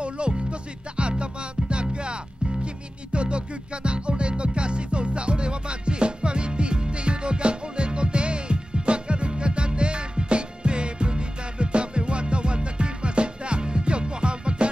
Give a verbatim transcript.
年た頭ん中君に届くかな俺の歌詞そうさ俺はマジファミリーっていうのが俺のネームわかるかなネームビッグネームになるためわざわざ来ました横浜から